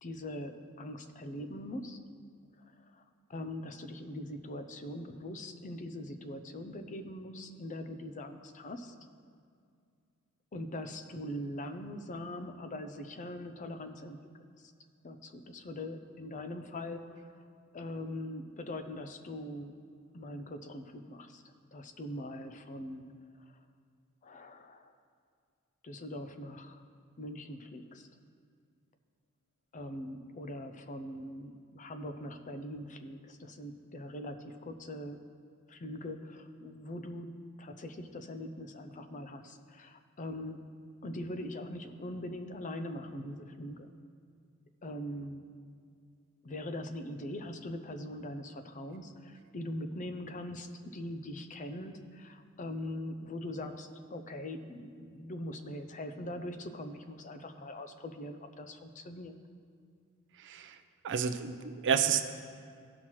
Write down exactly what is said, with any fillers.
diese Angst erleben musst, ähm, dass du dich in die Situation bewusst in diese Situation begeben musst, in der du diese Angst hast und dass du langsam, aber sicher eine Toleranz entwickelst dazu. Das würde in deinem Fall ähm, bedeuten, dass du mal einen kürzeren Flug machst, dass du mal von Düsseldorf nach München fliegst ähm, oder von Hamburg nach Berlin fliegst. Das sind ja relativ kurze Flüge, wo du tatsächlich das Erlebnis einfach mal hast. Ähm, und die würde ich auch nicht unbedingt alleine machen, diese Flüge. Ähm, wäre das eine Idee? Hast du eine Person deines Vertrauens, die du mitnehmen kannst, die dich kennt, ähm, wo du sagst, okay, du musst mir jetzt helfen, da durchzukommen. Ich muss einfach mal ausprobieren, ob das funktioniert. Also erstes